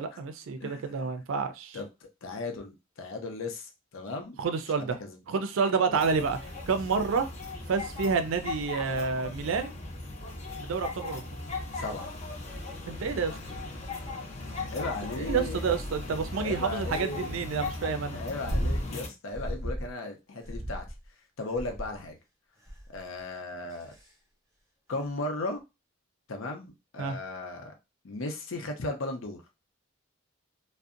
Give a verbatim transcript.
لا ميسي كده كده ما ينفعش. طب تعادل تعادل لسه تمام. خد السؤال ده خد السؤال ده بقى، تعالى لي بقى. كم مرة فاز فيها النادي ميلان بدوري ابطال اوروبا؟ سبعة. انت ايه ده يا اسطى؟ عيب عليك ايه يا اسطى ده يا اسطى؟ انت بصمجي حافظ الحاجات دي منين؟ انا مش فاهم انا. عيب عليك يا اسطى، عيب عليك، بقول لك انا الحته دي بتاعتي. طب اقول لك بقى على حاجه. آه... كم مرة تمام آه... ميسي خد فيها البالون دور؟